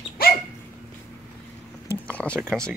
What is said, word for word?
Classic Kansugi.